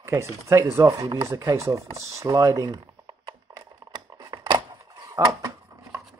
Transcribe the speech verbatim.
Okay, so to take this off, it will be just a case of sliding up